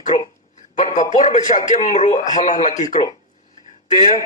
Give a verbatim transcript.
គ្រប់ Bật có bốt bởi chạc kiếm hò là kỳ cục. Tiếng